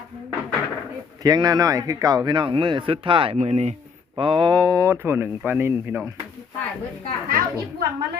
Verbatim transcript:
เที่ยงหน้าน้อยคือเก่าพี่น้องมือสุดท้ายมือนี้โป๊ดโถหนึ่งปลานินพี่น้องสุดท้ายเบิดกะเท้ายิบบ่วงมาเลย